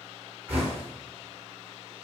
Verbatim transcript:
(no speech)